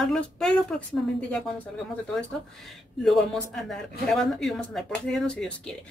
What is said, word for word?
pero próximamente ya cuando salgamos de todo esto lo vamos a andar grabando y vamos a andar procediendo si Dios quiere.